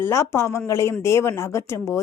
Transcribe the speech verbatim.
எல்லா பாவங்களையும் தேவன் அகற்றும் போது